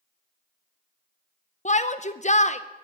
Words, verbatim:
Why won't you die?